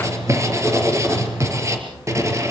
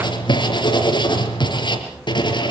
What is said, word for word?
(no speech)